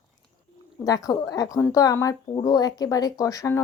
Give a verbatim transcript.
দেখো এখন তো আমার পুরো একেবারে কষানো